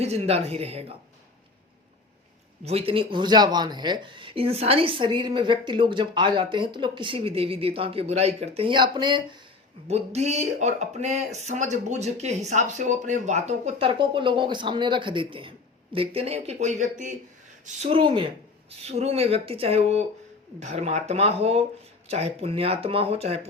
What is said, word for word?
जिंदा नहीं रहेगा। वो इतनी ऊर्जावान है। इंसानी शरीर में व्यक्ति लोग जब आ जाते हैं तो लोग किसी भी देवी देवताओं की बुराई करते हैं या अपने बुद्धि और अपने समझ बूझ के हिसाब से वो अपने बातों को, तर्कों को लोगों के सामने रख देते हैं। देखते नहीं कि कोई व्यक्ति शुरू में शुरू में व्यक्ति चाहे वो धर्मात्मा हो, चाहे पुण्यात्मा हो, चाहे